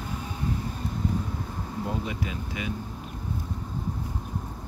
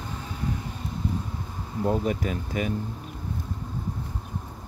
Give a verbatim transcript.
Boga ten ten.